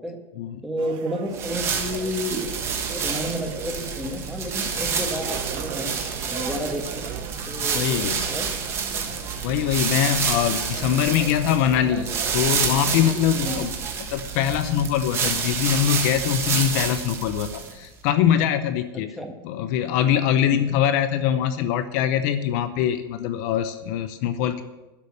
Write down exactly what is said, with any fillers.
तो थोड़ा बहुत हाँ लेकिन उसके बाद दोबारा वही वही वही मैं दिसंबर में गया था मनाली, तो वहाँ पे मतलब तब पहला स्नोफॉल हुआ था। जिस दिन हम लोग गए थे उसी दिन पहला स्नोफॉल हुआ था, काफ़ी मज़ा आया था देख के। अच्छा। फिर अगले अगले दिन खबर आया था जब वहाँ से लौट के आ गए थे कि वहाँ पे मतलब स्नोफॉल